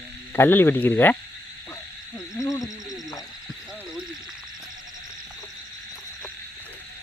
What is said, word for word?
கல்லலி கொட்டிக்கிருக்க